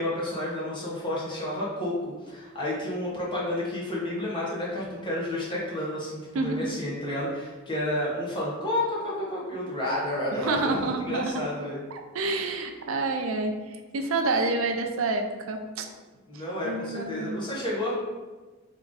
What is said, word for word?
uma personagem da Mansão Foster que se chamava Coco. Aí tinha uma propaganda que foi bem emblemática da Cartoon, que era os dois teclando, assim, tipo, no M S N, tá ligado? Que era um falando Coco, Coco, Coco, e outro muito engraçado, velho. Ai, ai. Que saudade, velho, dessa época. Não é, com certeza. Você chegou